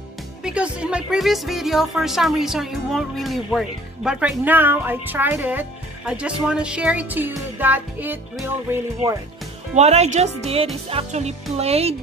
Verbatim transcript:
Because in my previous video, for some reason, it won't really work. But right now, I tried it. I just want to share it to you that it will really work. What I just did is actually played